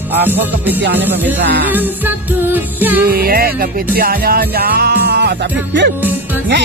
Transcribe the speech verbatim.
Aku kepitingnya pemirsa. Iya, kepitingnya ya, tapi